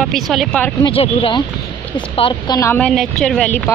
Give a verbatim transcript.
आप इस वाले पार्क में ज़रूर आएँ। इस पार्क का नाम है नेचर वैली पार्क।